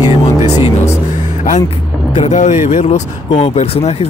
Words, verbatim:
y de Montesinos. Han tratado de verlos como personajes